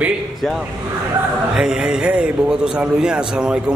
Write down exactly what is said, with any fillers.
Siap. Hei hei hei, bobotoh saldunya. Assalamualaikum